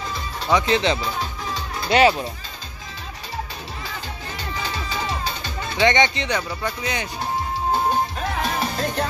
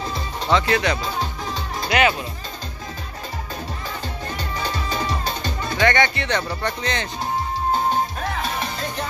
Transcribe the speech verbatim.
Aqui, Débora. Débora. Entrega aqui, Débora, para cliente.